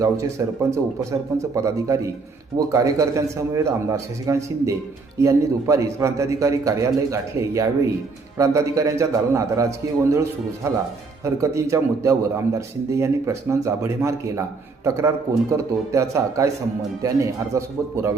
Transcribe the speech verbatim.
गावचे सरपंच, उपसरपंच, पदाधिकारी व कार्यकर्त्यांसमवेत आमदार शशिकांत शिंदे यांनी दुपारी प्रांताधिकारी कार्यालय गाठले। यावेळी प्रांताधिकाऱ्यांच्या दालनात राजकीय गोंधळ सुरू झाला। हरकतींच्या मुद्द्यावर आमदार शिंदे यांनी प्रश्नांचा भडीमार केला। तक्रार कोण करतो, त्याचा काय संबंध, त्याने अर्जासोबत पुरावे